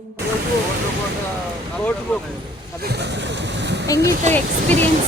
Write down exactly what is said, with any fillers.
ಹೆಂಗಿತ್ತು ಎಕ್ಸ್ಪೀರಿಯನ್ಸ್?